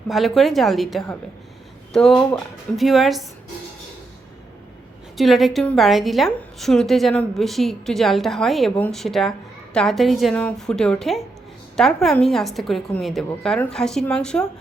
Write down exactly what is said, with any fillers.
ভালো করে জাল দিতে হবে। তো ভিউয়ার্স, চুলাটা একটু আমি বাড়াই দিলাম, শুরুতে যেন বেশি একটু জালটা হয় এবং সেটা তাড়াতাড়ি যেন ফুটে ওঠে। তারপর আমি আস্তে করে কমিয়ে দেব, কারণ খাসির মাংস